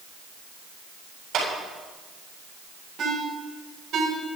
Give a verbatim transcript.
(no speech)